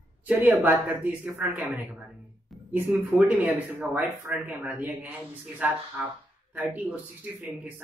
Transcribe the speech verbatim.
चलिए अब बात करते हैं इसके फ्रंट कैमरे के बारे में। इसमें चालीस मेगापिक्सल का वाइड फ्रंट कैमरा दिया गया है, जिसके साथ आप तीस और साठ फ्रेम के साथ